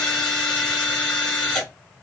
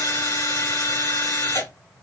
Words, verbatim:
(no speech)